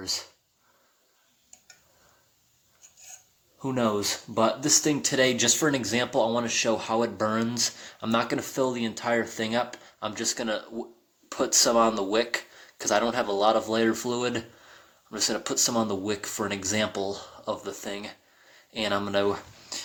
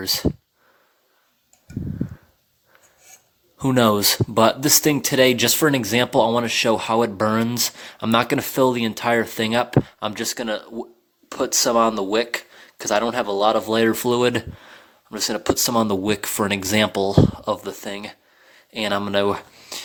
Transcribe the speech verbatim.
Who knows? But this thing today, just for an example, I want to show how it burns. I'm not going to fill the entire thing up. I'm just going to put some on the wick because I don't have a lot of lighter fluid. I'm just going to put some on the wick for an example of the thing. And I'm going to